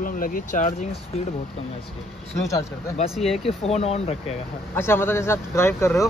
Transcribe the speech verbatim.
Problem लगी, charging speed बहुत कम है इसकी, स्लो चार्ज करता है। बस ये है कि फ़ोन ऑन रखेगा। अच्छा, मतलब जैसे आप ड्राइव कर रहे हो